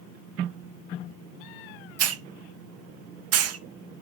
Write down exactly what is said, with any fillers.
(no speech)